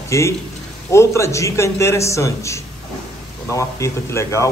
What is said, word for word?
ok? Outra dica interessante, vou dar um aperto aqui legal.